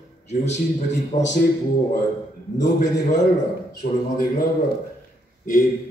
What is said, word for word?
J'ai aussi une petite pensée pour nos bénévoles sur le Vendée Globe et